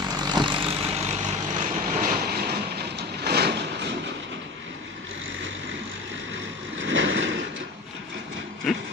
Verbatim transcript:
(no speech)